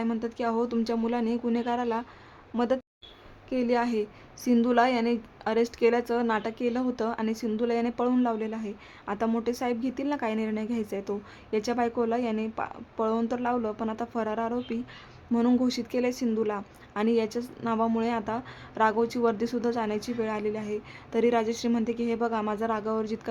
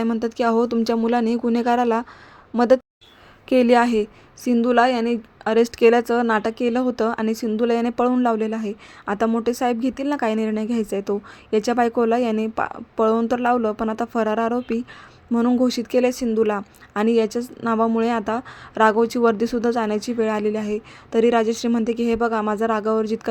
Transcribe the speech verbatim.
म्हणतात की अहो तुमच्या मुलाने गुन्हेगाराला मदत केली आहे. सिंधूला याने अरेस्ट केल्याचं नाटक केलं होतं आणि सिंधूला याने पळवून लावलेलं आहे. आता मोठे साहेब घेतील ना काय निर्णय घ्यायचा आहे तो. याच्या बायकोला याने पा पळवून तर लावलं पण आता फरार आरोपी म्हणून घोषित केले सिंधूला आणि याच्याच नावामुळे आता राघवची वर्दीसुद्धा जाण्याची वेळ आलेली आहे. तरी राजश्री म्हणते की हे बघा माझा राघववर जितका